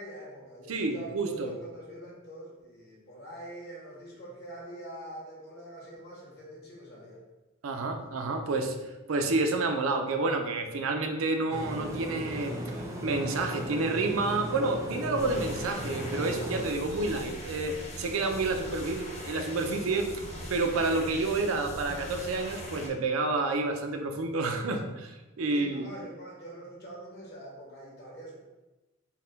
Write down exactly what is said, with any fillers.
Hay Sí, montaditos, montaditos justo. cotos violentos y por ahí en los discos que había de colegas y demás, el Fetichi me salía. Ajá, ajá, pues, pues sí, eso me ha molado. Que bueno, que finalmente no, no tiene mensaje, tiene rima, bueno, tiene algo de mensaje, pero es, ya te digo, muy light. Eh, se queda muy en la superficie, en la superficie, pero para lo que yo era, para catorce años, pues me pegaba ahí bastante profundo. Sí, no, no, Y, yo, yo lo he escuchado con esa época y todavía